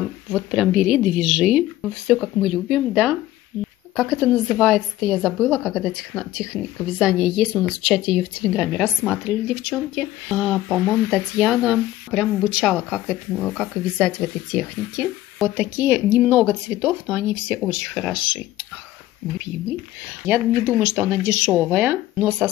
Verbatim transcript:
Вот прям бери, движи. Все как мы любим, да? Как это называется-то, я забыла, как эта техника вязания есть. У нас в чате ее в Телеграме рассматривали девчонки. А, по-моему, Татьяна прям обучала, как, это, как вязать в этой технике. Вот такие, немного цветов, но они все очень хороши. Ах, мой любимый. Я не думаю, что она дешевая, но со